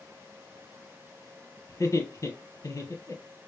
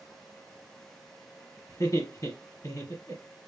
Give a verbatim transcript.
(no speech)